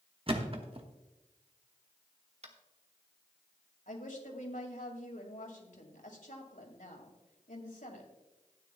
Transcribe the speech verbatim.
I wish that we might have you in Washington as chaplain now, in the Senate.